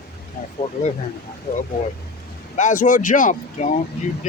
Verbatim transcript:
I fork a left hand. I throw, oh boy. Might as well jump. Don't you dare.